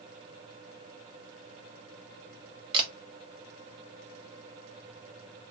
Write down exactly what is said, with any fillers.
(no speech)